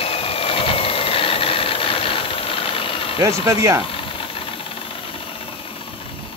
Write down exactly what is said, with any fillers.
Έτσι, παιδιά.